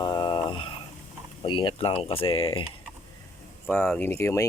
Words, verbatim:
uh, mag-ingat lang kasi pag hindi kayo may